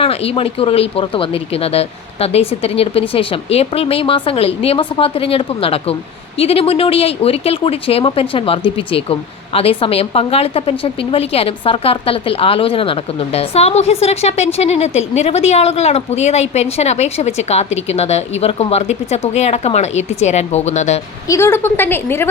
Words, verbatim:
ാണ് ഈ മണിക്കൂറുകളിൽ പുറത്തു വന്നിരിക്കുന്നത്. തദ്ദേശ തിരഞ്ഞെടുപ്പിന് ശേഷം ഏപ്രിൽ മെയ് മാസങ്ങളിൽ നിയമസഭാ തിരഞ്ഞെടുപ്പും നടക്കും. ഇതിനു മുന്നോടിയായി ഒരിക്കൽ കൂടി ക്ഷേമ പെൻഷൻ വർദ്ധിപ്പിച്ചേക്കും. അതേസമയം പങ്കാളിത്ത പെൻഷൻ പിൻവലിക്കാനും സർക്കാർ തലത്തിൽ ആലോചന നടക്കുന്നുണ്ട്. സാമൂഹ്യ സുരക്ഷാ പെൻഷൻ ഇനത്തിൽ നിരവധി ആളുകളാണ് പുതിയതായി പെൻഷൻ അപേക്ഷ വെച്ച് കാത്തിരിക്കുന്നത്. ഇവർക്കും വർദ്ധിപ്പിച്ച തുകയടക്കമാണ് എത്തിച്ചേരാൻ പോകുന്നത്. ഇതോടൊപ്പം തന്നെ നിരവധി